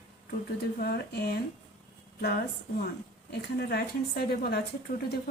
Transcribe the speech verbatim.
Two to the power N plus one. এখানে right hand সাইডে বলা আছে টু টু দি